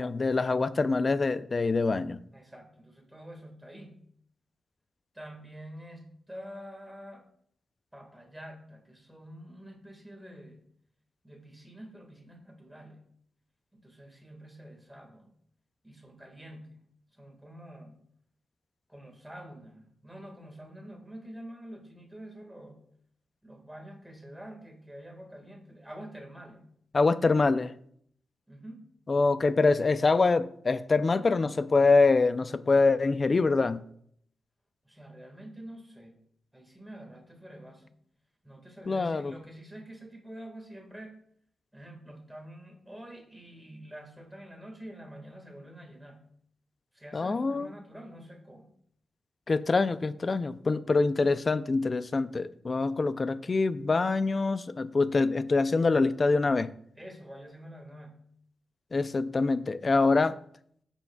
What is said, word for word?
de las aguas termales de, de ahí de baño. Exacto, entonces todo eso está ahí. También está Papayacta, que son una especie de, de piscinas, pero piscinas naturales. Entonces siempre se desaguan y son calientes. Son como, como sauna. No, no, como sauna no. ¿Cómo es que llaman a los chinitos esos los, los baños que se dan, que, que hay agua caliente? Aguas termales. Aguas termales. Ujú. Ok, pero es, esa agua es termal, pero no se puede, no se puede ingerir, ¿verdad? O sea, realmente no sé. Ahí sí me agarraste fuera de base. No te sabría decir. Lo Claro. que sí sé es que ese tipo de agua siempre, por ejemplo, están hoy y la sueltan en la noche y en la mañana se vuelven a llenar. Se hace de forma No, natural, no sé cómo. qué extraño, qué extraño. Pero, pero interesante, interesante. Vamos a colocar aquí baños. ah, pues te- estoy haciendo la lista de una vez. Eso, vaya haciendo la de una vez. Exactamente. Ahora.